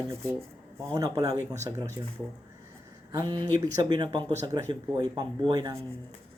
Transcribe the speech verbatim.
nyo po, mauna palagi konsagrasyon po. Ang ibig sabihin ng pangkonsagrasyon po ay pambuhay ng